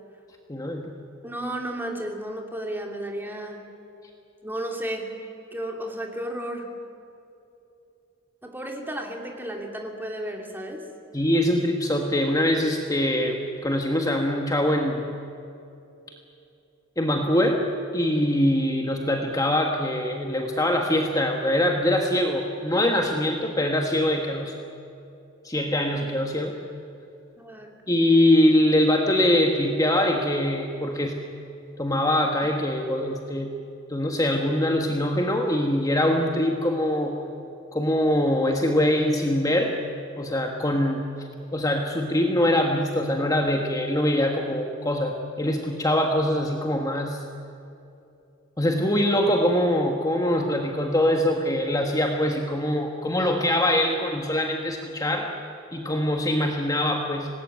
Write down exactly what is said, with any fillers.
No, no, no manches, no, no podría, me daría... No, no sé, qué, o sea, qué horror. La pobrecita la gente que la neta no puede ver, ¿sabes? Sí, es un tripsote. Una vez este, conocimos a un chavo en, en Vancouver y nos platicaba que le gustaba la fiesta. Era, era ciego, no de nacimiento, pero era ciego de que a los siete años se quedó ciego. Y el vato le tripeaba de que, porque tomaba acá de que, este, pues no sé, algún alucinógeno y era un trip como, como ese güey sin ver, o sea, con, o sea, su trip no era visto, o sea, no era de que él no veía como cosas, él escuchaba cosas así como más, o sea, estuvo bien loco cómo, cómo nos platicó todo eso que él hacía, pues, y cómo, cómo loqueaba él con solamente escuchar y cómo se imaginaba, pues.